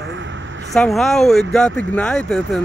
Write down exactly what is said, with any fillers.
Somehow it got ignited and